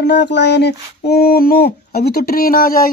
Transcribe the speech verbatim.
खतरनाक लायन है। Oh no, अभी तो ट्रेन आ जाएगी।